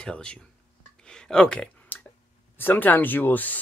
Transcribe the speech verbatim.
tells you. Okay, sometimes you will